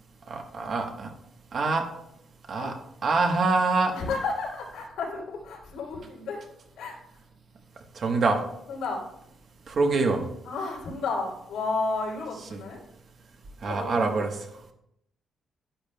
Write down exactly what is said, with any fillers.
아, 아, 아, 아하. 너무 웃긴데? 정답. 정답. 프로게이머. 아, 정답. 와, 이걸 맞추네. 아, 알아버렸어.